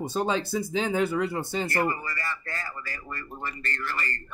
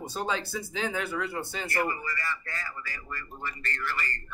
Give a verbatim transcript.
So, like, since then, there's original sin. So yeah, but without that, we, we wouldn't be really